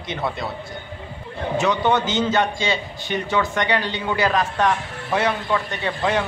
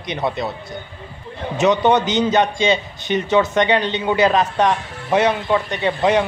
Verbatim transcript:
সম্মুখীন হতে হচ্ছে। যত দিন যাচ্ছে শিলচর সেকেন্ড লিঙ্ক রোডের রাস্তা ভয়ঙ্কর থেকে ভয়ঙ্কর